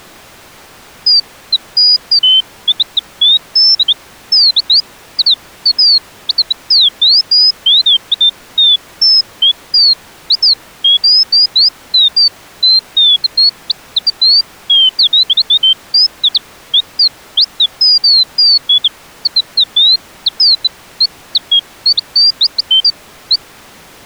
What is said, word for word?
(no speech)